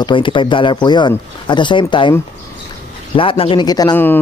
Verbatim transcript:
twenty-five dollars po yon. At the same time, lahat ng kinikita ng